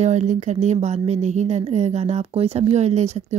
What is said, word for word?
Oiling करनी है, बाद में नहीं लगाना। आप कोई सा भी ऑयल ले सकते हो।